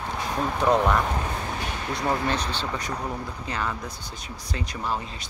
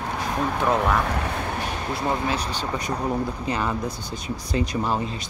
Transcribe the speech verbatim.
controlar os movimentos do seu cachorro ao longo da caminhada, se você se sente mal em restaurantes.